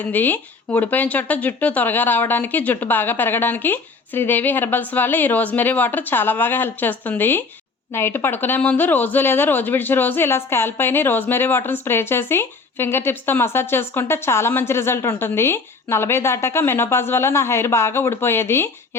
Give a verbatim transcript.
ఇది ఊడిపోయిన చోట జుట్టు త్వరగా రావడానికి, జుట్టు బాగా పెరగడానికి శ్రీదేవి హెర్బల్స్ వాళ్ళు ఈ రోజ్మెరీ వాటర్ చాలా బాగా హెల్ప్ చేస్తుంది. నైట్ పడుకునే ముందు రోజు లేదా రోజు విడిచి రోజు ఇలా స్కాల్ప్ పైన రోజ్మెరీ వాటర్ని స్ప్రే చేసి ఫింగర్ టిప్స్తో మసాజ్ చేసుకుంటే చాలా మంచి రిజల్ట్ ఉంటుంది. నలభై దాటాక మెనోపాజ్ వల్ల నా హెయిర్ బాగా ఊడిపోయేది.